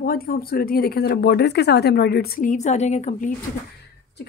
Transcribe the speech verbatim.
बहुत ही खूबसूरत है। देखें ज़रा बॉर्डर्स के साथ एम्ब्रॉयडर्ड स्लीव्स आ जाएंगे कंप्लीट